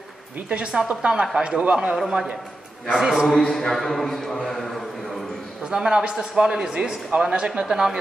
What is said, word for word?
Víte, že se na to ptám na každou valnou hromadě. Zisk. To znamená, vy jste schválili zisk, ale neřeknete nám,